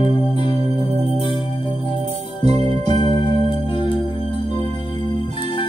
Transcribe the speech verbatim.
(no speech)